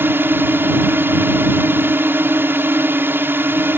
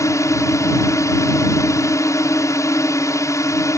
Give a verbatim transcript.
(no speech)